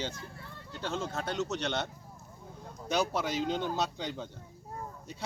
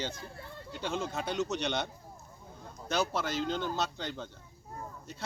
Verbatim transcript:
আছে। এটা হলো ঘাটাইল উপজেলার দেওপাড়া ইউনিয়নের মাকড়াই বাজার।